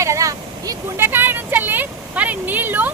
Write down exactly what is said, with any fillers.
కదా, ఈ గుండెకాయ నుంచి మరి నీళ్లు